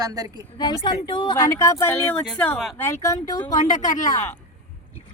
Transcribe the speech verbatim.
అందరికీ welcome to Anakapalli Utsav, welcome to Kondakarla.